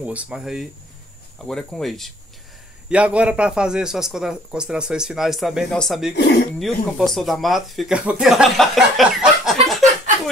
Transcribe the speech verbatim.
osso, mas aí agora é com leite. E agora, para fazer suas considerações finais também, nosso amigo Nilton, compositor da Mata, fica